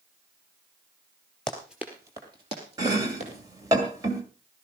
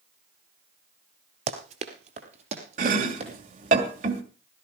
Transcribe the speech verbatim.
(no speech)